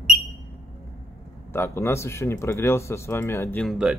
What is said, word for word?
Так, у нас еще не прогрелся с вами один датчик.